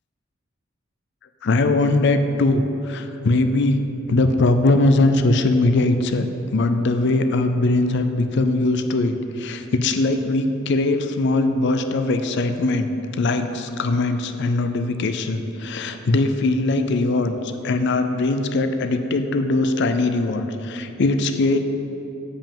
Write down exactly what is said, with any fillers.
I want that too. Maybe the problem isn't social media itself, but the way our brains have become used to it. It's like we crave small bursts of excitement, likes, comments, and notifications. They feel like rewards, and our brains get addicted to those tiny rewards. It's scary